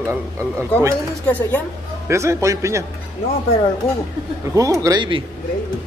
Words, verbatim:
Al, al ¿Cómo pollo. dices que se llama? ¿Ese? Pollo en piña. No, pero el jugo. ¿El jugo? Gravy. Gravy.